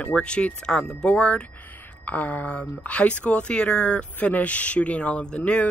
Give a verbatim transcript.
worksheets on the board. Um, high school theater, finished shooting all of the news.